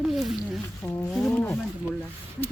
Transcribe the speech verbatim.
오. 이거 하나만 몰라.